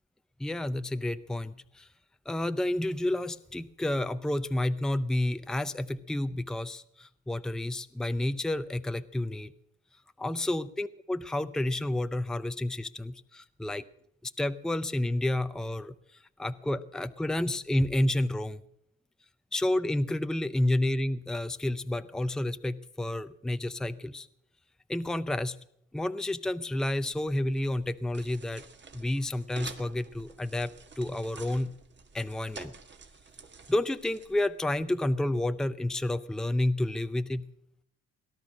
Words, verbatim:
Yeah, that's a great point. Uh, the individualistic uh, approach might not be as effective because water is, by nature, a collective need. Also, think about how traditional water harvesting systems like step wells in India or aqua- aqueducts in ancient Rome showed incredible engineering uh, skills but also respect for nature cycles. In contrast, modern systems rely so heavily on technology that we sometimes forget to adapt to our own environment. Don't you think we are trying to control water instead of learning to live with it?